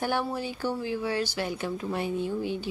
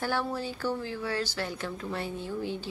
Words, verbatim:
Assalamualaikum viewers, welcome to my new video.